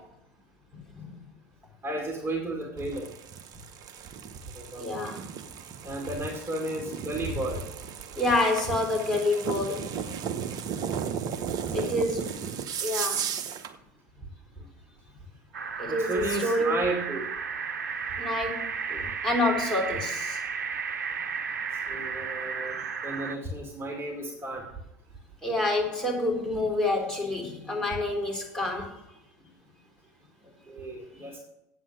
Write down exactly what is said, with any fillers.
I was just going through the trailer. That's all I Yeah. know. And the next one is Gully Boy. Yeah, I saw the Gully Boy. It is, yeah, it Next is one a is story. Naidu. Nine. I not saw this. So, uh, then the next one is My Name is Khan. Yeah, it's a good movie actually. Uh, my name is Khan. Okay, yes.